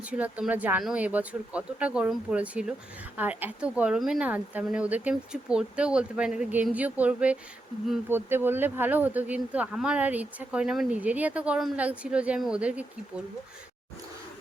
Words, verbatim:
ছিল। আর তোমরা জানো এবছর কতটা গরম পড়েছিল, আর এত গরমে না তার মানে ওদেরকে আমি কিছু পরতেও বলতে পারি না, একটা গেঞ্জিও পরবে পরতে বললে ভালো হতো, কিন্তু আমার আর ইচ্ছা করে না, আমার নিজেরই এত গরম লাগছিল যে আমি ওদেরকে কি পরবো।